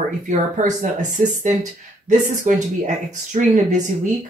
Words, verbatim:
or if you're a personal assistant, this is going to be an extremely busy week.